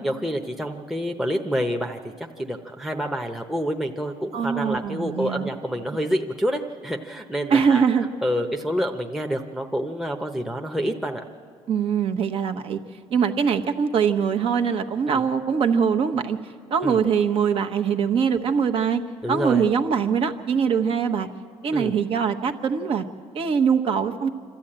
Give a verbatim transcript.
Nhiều khi là chỉ trong cái playlist mười bài thì chắc chỉ được khoảng hai ba bài là hợp gu với mình thôi, cũng có Ồ, khả năng là cái gu của thế âm à? nhạc của mình nó hơi dị một chút ấy. Nên là, ừ, cái số lượng mình nghe được nó cũng, a, có gì đó nó hơi ít bạn ạ. Ừm, thì ra là vậy. Nhưng mà cái này chắc cũng tùy người thôi nên là cũng Ừm, đâu cũng bình thường, đúng hông bạn? Có người ừm, thì mười bài thì đều nghe được cả mười bài, đúng có người rồi. thì giống bạn vậy đó, chỉ nghe được hai ba bài. Cái này Ừm, thì do là cá tính và cái nhu cầu, cái phong